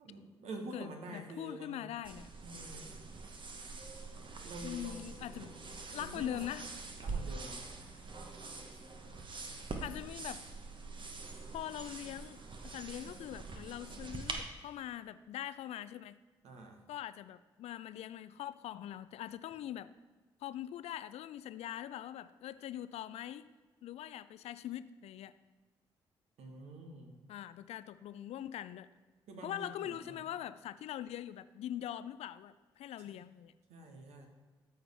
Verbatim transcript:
เออพูดเกิดกับมันได้คือแบบพูดขึ้นมันมาได้เนี่ยเราอืมเราอาจจะรักกว่าเดิมนะรักกว่าเดิมอาจจะมีแบบพอเราเลี้ยงสัตว์เลี้ยงก็คือแบบเหมือนเราซื้อเข้ามาแบบได้เข้ามาใช่ไหมอ่าก็อาจจะแบบมามาเลี้ยงในครอบครองของเราแต่อาจจะต้องมีแบบพอมันพูดได้อาจจะต้องมีสัญญาหรือเปล่าว่าแบบเออจะอยู่ต่อไหมหรือว่าอยากไปใช้ชีวิตอะไรอย่างเงี้ยอืมอ่าเป็นการตกลงร่วมกันด้วยเพราะคือบางทีว่าเราก็ไม่รู้ใช่ไหมว่าแบบสัตว์ที่เราเลี้ยงอยู่แบบยินยอมหรือเปล่าแบบให้เราเลี้ยงอย่างเงี้ยใช่ใช่